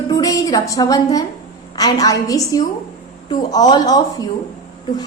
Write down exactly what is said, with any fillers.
Today is Raksha Bandhan and I wish you to all of you